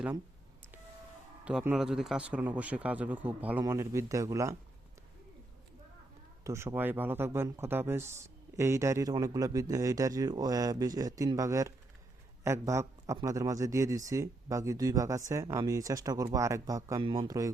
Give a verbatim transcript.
দিলাম। তো আপনারা যদি কাজ করেন অবশ্যই কাজ হবে, খুব ভালো মানের বিদ্যা এগুলা। তো সবাই ভালো থাকবেন, খোদা হাফেজ। এই ডায়েরির অনেকগুলো এই ডায়েরির তিন ভাগের এক ভাগ আপনাদের মাঝে দিয়ে দিচ্ছি, বাকি দুই ভাগ আছে। আমি চেষ্টা করব আরেক ভাগ আমি মন্ত্র